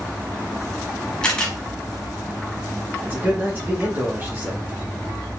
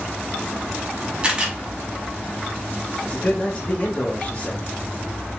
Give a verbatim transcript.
It's a good night to be indoors, she said.